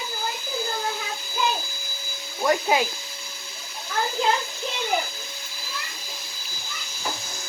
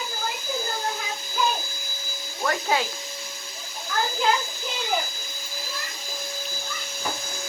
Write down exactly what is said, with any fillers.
Graduation gonna have cake. What cake? I'm just kidding.